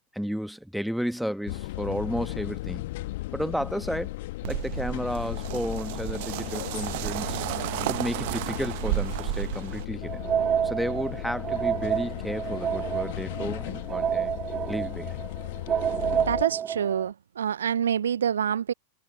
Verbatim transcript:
and use delivery service for almost everything. But on the other side, like the cameras, phones, and the digital footprints would make it difficult for them to stay completely hidden. So they would have to be very careful about where they go and what they leave behind. That is true. Uh, and maybe the vampire